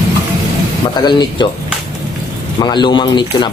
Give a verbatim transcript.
Matagal nicho. Mga lumang nicho na